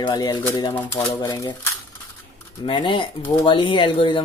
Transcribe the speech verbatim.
वाली एल्गोरिदम हम फॉलो करेंगे। मैंने वो वाली ही एल्गोरिदम